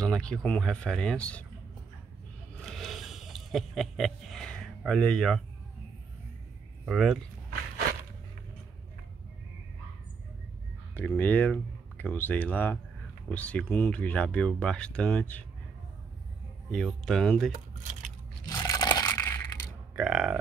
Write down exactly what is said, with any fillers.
Usando aqui como referência. Olha aí, ó. Tá vendo? Primeiro que eu usei lá, o segundo que já bebeu bastante, e o Thunder. Cara.